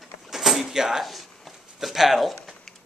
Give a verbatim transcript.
we've got the paddle.